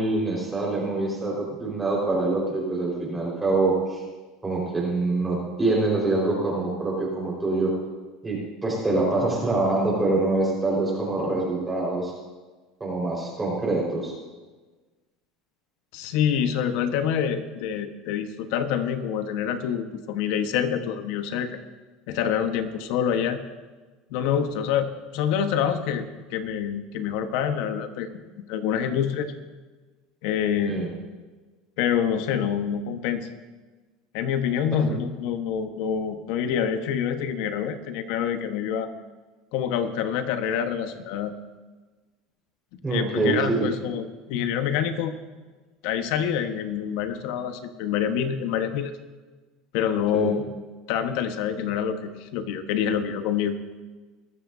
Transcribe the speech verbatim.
inestable, muy estar de un lado para el otro y pues al fin y al cabo como que no tienes así algo como propio, como tuyo y pues te la pasas trabajando, pero no ves tal vez como resultados como más concretos. Sí, sobre todo el tema de, de- de disfrutar también, como de tener a tu, tu familia ahí cerca, a tus amigos cerca, estar dando un tiempo solo allá, no me gusta. O sea, son de los trabajos que, que, me, que mejor pagan, la verdad, de, de algunas industrias, eh, Sí. pero no sé, no, no compensa. En mi opinión, no, no, no, no, no, no iría. De hecho, yo desde que me gradué tenía claro de que me iba como que a buscar una carrera relacionada, eh, Ok, porque, ah, pues sí. como ingeniero mecánico, hay salida en, en varios trabajos, así, en varias minas, en varias minas, pero no Sí. estaba mentalizado de que no era lo que, lo que yo quería, lo que iba conmigo.